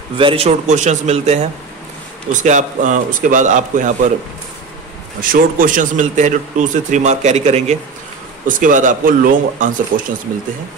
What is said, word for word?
Very short questions मिलते हैं। उसके आप उसके बाद आपको यहाँ पर शॉर्ट क्वेश्चंस मिलते हैं जो टू से थ्री मार्क कैरी करेंगे। उसके बाद आपको लॉन्ग आंसर क्वेश्चंस मिलते हैं।